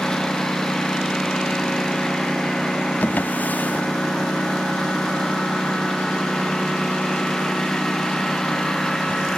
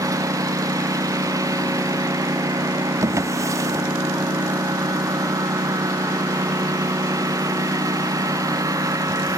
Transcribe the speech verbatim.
(no speech)